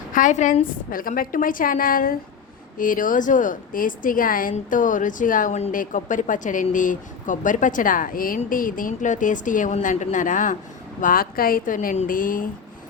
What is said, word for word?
Hi friends, welcome back to my channel. ఈరోజు టేస్టీగా ఎంతో రుచిగా ఉండే కొబ్బరి పచ్చడి అండి. కొబ్బరి పచ్చడా ఏంటి, దీంట్లో టేస్టీ ఏముంది అంటున్నారా? వాక్కాయతోనండి.